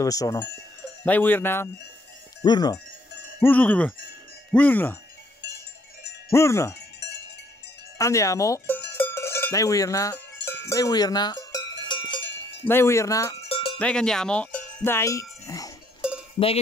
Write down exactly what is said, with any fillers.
Dove sono? Dai Wirna! Wirna! Wirna! Wirna! Andiamo! Dai Wirna! Dai Wirna! Dai Wirna! Dai che andiamo! Dai! Dai che